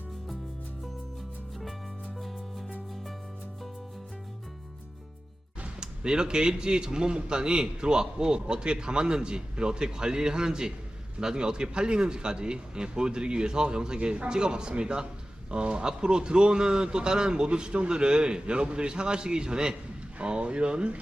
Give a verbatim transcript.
네, 이렇게 에이지 전문 목단이 들어왔고 어떻게 담았는지 그리고 어떻게 관리를 하는지 나중에 어떻게 팔리는지까지 예, 보여드리기 위해서 영상에 찍어봤습니다. 어, 앞으로 들어오는 또 다른 모드 수종들을 여러분들이 사가시기 전에 어, 이런